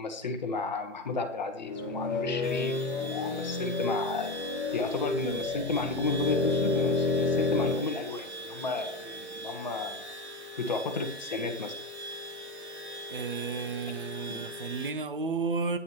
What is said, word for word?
مثلت مع محمود عبد العزيز ومع نور الشريف، ومثلت مع يعتبر ان مثلت مع نجوم الابيض والاسود، مثلت مع نجوم الالوان اللي هم اللي هم بتوع فتره التسعينات مثلا. آه خلينا اقول